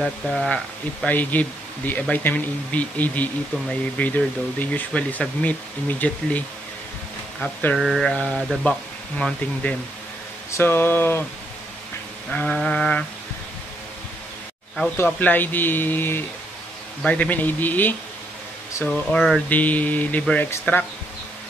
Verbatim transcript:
that uh, if I give the uh, vitamin A D E to my breeder, though, they usually submit immediately after uh, the buck mounting them. So uh, how to apply the vitamin A D E, so or the liver extract.